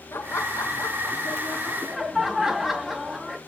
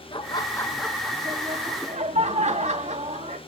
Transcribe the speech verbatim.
(no speech)